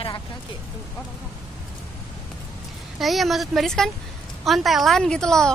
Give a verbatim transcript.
Raga gitu. Oh, oh, oh. Nah iya maksud Baris kan ontelan gitu loh.